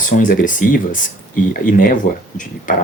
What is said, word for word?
ações agressivas e, e névoa de, para